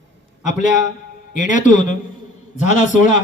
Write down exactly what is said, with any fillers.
आपल्या येण्यातून झाला सोहळा